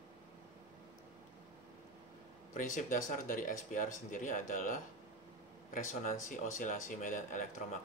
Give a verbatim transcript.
Prinsip dasar dari S P R sendiri adalah resonansi osilasi medan elektromagnetik